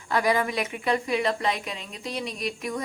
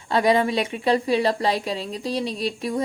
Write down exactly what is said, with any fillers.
अगर हम electrical field apply करेंगे तो ये निगेटिव